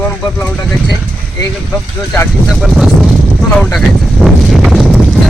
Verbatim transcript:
दोन बल्ब लावून टाकायचे, एक बल्ब जो चार्जिंगचा बल्ब असतो तो लावून टाकायचा.